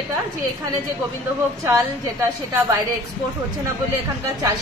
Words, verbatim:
যে এখানে যে গোবিন্দভোগ চাল যেটা সেটা বাইরে এক্সপোর্ট হচ্ছে না বলে এখানকার চাষি